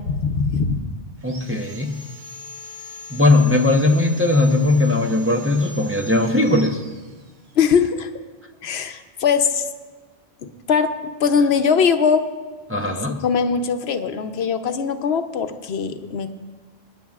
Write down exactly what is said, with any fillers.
Ok. Bueno, me parece muy interesante porque la mayor parte de tus comidas llevan frijoles. Pues, par- pues donde yo vivo, sí Ajá. comen mucho frijol, aunque yo casi no como porque me